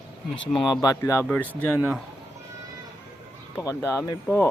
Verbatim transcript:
Sa mga bat lovers dyan, oh. Pakadami po.